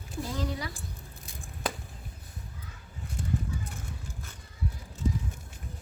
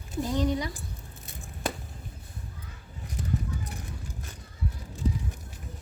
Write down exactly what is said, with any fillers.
ভেঙে নিলাম।